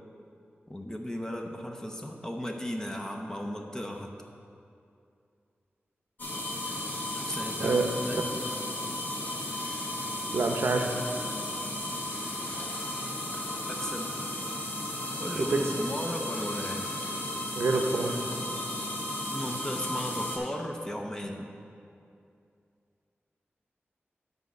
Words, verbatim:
وتجيب لي بلد بحرف الصاد أو مدينة يا عم أو منطقة حتى. سهلتها ازاي؟ لا مش عارف. أكسب. قول لي غير الخمارك ولا أقولها لك؟ غير الخمار. منطقة اسمها ظفار في عمان.